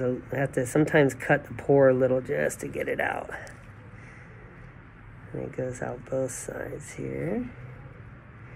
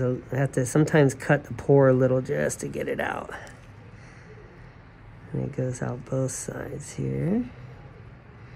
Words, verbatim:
So we have to sometimes cut the pore a little just to get it out. And it goes out both sides here.